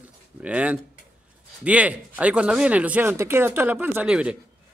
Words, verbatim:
Bien. diez. Ahí cuando viene, Luciano, te queda toda la panza libre.